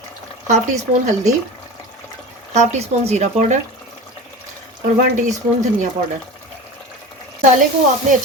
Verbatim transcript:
Half tea spoon हल्दी, half tea spoon ज़ीरा powder और वन टीस्पून धनिया पाउडर। मसाले को आपने